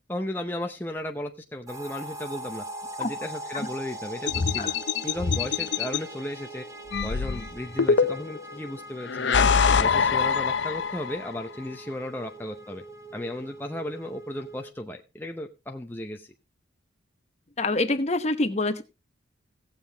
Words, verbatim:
তখন কিন্তু আমি আমার সীমানাটা বলার চেষ্টা করতাম। কিন্তু মানুষেরটা বলতাম না। আর যেটা সব সেটা বলে দিতাম। এটাই তো ছিল। কিন্তু যখন বয়সের কারণে চলে এসেছে, বয়স যখন বৃদ্ধি হয়েছে তখন কিন্তু ঠিকই বুঝতে পেরেছি যে বয়সের সীমানাটা রক্ষা করতে হবে, আবার হচ্ছে নিজের সীমানাটাও রক্ষা করতে হবে। আমি এমন যদি কথা বলি অপরজন কষ্ট পায়। এটা কিন্তু তখন বুঝে গেছি। তা এটা কিন্তু আসলে ঠিক বলেছেন।